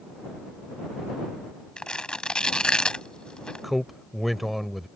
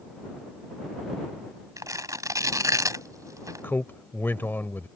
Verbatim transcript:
Cope went on with